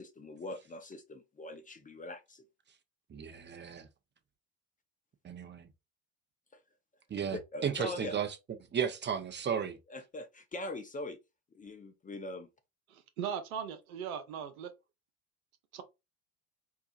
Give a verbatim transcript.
system will work in our system while it should be relaxing. Yeah. Anyway. Yeah. Interesting, Tanya. Guys. Yes, Tanya. Sorry. Gary, sorry. You've been um. No, Tanya. Yeah, no. Let,